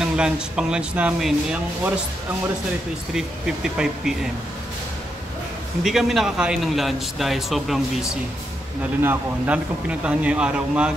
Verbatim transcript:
Ang lunch, pang lunch namin, yung oras, ang oras na rito is three fifty-five p m Hindi kami nakakain ng lunch dahil sobrang busy. Lalo na ako, ang dami kong pinuntahan ngayong araw umaga.